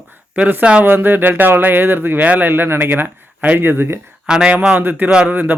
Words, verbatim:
பெருசாக வந்து டெல்டாவெல்லாம் எழுதுறதுக்கு வேலை இல்லைன்னு நினைக்கிறேன் அழிஞ்சதுக்கு. அநேகமாக வந்து திருவாரூர் இந்த